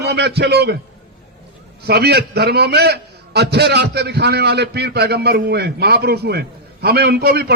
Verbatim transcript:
धर्मों में अच्छे लोग हैं, सभी धर्मों में अच्छे रास्ते दिखाने वाले पीर पैगंबर हुए हैं, महापुरुष हुए हैं, हमें उनको भी